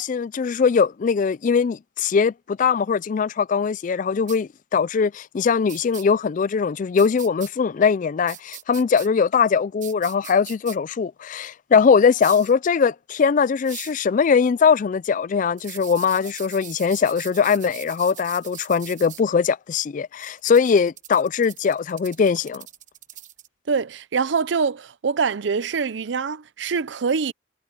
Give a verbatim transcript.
现就是说有那个因为你鞋不当嘛，或者经常穿高跟鞋，然后就会导致你像女性有很多这种，就是尤其我们父母那一年代，他们脚就是有大脚骨，然后还要去做手术。然后我在想，我说这个天呐，就是是什么原因造成的脚这样？就是我妈就说说以前小的时候就爱美，然后大家都穿这个不合脚的鞋，所以导致脚才会变形。对，然后就我感觉是瑜伽是可以